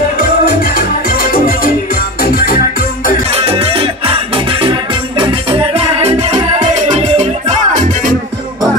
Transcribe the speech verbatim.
(no speech)